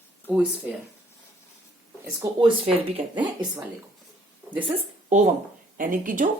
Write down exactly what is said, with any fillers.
ओ sphere, इसको ओ sphere भी कहते हैं इस वाले को। दिस इज ओवम, यानी कि जो